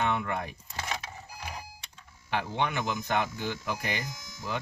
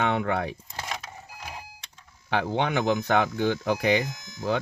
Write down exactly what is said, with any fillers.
sound right. Right, one of them sound good. Okay, but